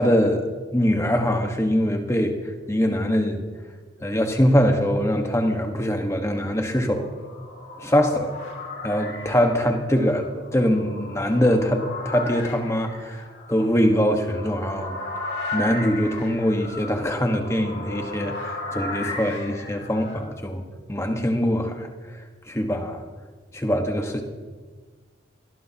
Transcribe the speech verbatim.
的女儿好像是因为被一个男的呃要侵犯的时候，让他女儿不小心把这个男的失手杀死了，然后他他这个这个男的他他爹他妈都位高权重，然后男主就通过一些他看的电影的一些总结出来的一些方法，就瞒天过海去把去把这个事